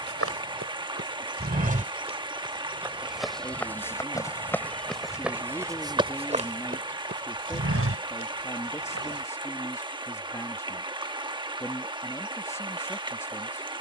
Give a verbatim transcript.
When an unforeseen circumstance